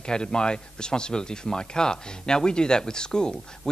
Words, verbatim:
My responsibility for my car. Mm. Now we do that with school. We